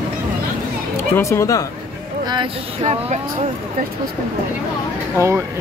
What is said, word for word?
Do you want some of that? Uh, sure. Oh, vegetables. Oh.